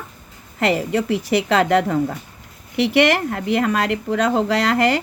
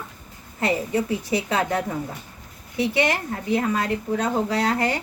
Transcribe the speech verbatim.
है जो पीछे का आधा धोऊंगा। ठीक है, अब ये हमारे पूरा हो गया है।